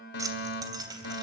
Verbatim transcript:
(no speech)